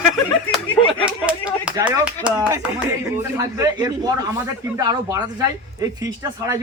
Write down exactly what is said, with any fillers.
যাই হোক আমাদের থাকবে, এরপর আমাদের টিমটা আরো বাড়াতে চাই, এই ফিসটা সারা